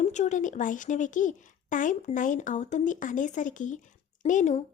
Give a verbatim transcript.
చూడని వైష్ణవికి time nine అవుతుంది అనేసరికి నేను